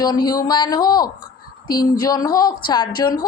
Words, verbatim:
জন human হোক, তিনজন হোক, চারজন হোক,